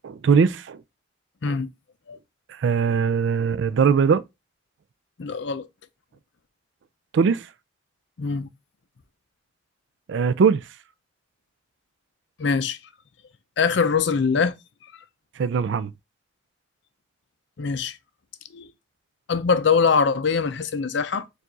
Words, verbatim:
تونس. مم. آه، الدار البيضاء. لا غلط. تونس. مم. آه، تونس. ماشي. آخر رسل الله. سيدنا محمد. ماشي. أكبر دولة عربية من حيث المساحة.